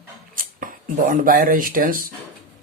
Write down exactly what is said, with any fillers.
bond by resistance